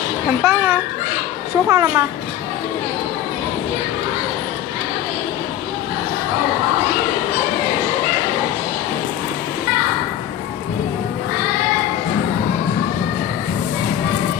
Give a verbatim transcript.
很棒啊！说话了吗？